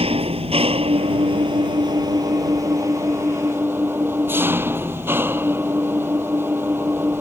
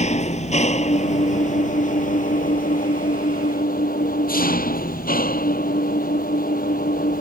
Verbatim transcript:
(no speech)